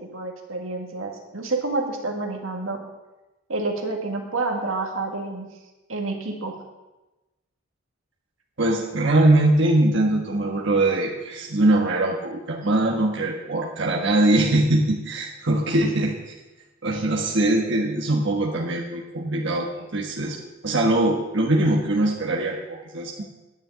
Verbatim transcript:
tipo de experiencias. No sé cómo te estás manejando el hecho de que no puedan trabajar en, en equipo. Pues realmente intento tomármelo de, pues, de una manera un poco calmada, no querer ahorcar a nadie, no querer- o no sé, es que es un poco también muy complicado, como tú dices. O sea, lo, lo mínimo que uno esperaría, como que sabes,